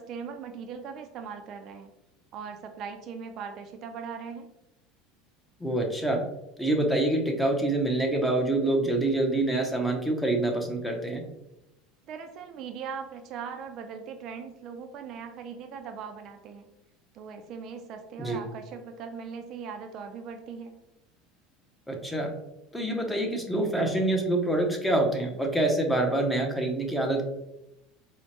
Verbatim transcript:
Sustainable material का भी इस्तेमाल कर रहे हैं और सप्लाई चेन में पारदर्शिता बढ़ा रहे हैं। ओह अच्छा। तो ये बताइए कि टिकाऊ चीज़ें मिलने के बावजूद लोग जल्दी-जल्दी नया सामान क्यों खरीदना पसंद करते हैं? दरअसल मीडिया, प्रचार और बदलते ट्रेंड्स लोगों पर नया खरीदने का दबाव बनाते हैं। तो ऐसे में सस्ते और जी। आकर्षक विकल्प मिलने से ये आदत और भी बढ़ती है। अच्छा। तो ये बताइए कि स्लो फैशन या स्लो प्रोडक्ट्स क्या होते हैं? और क्या इससे बार-बार नया खरीदने की आदत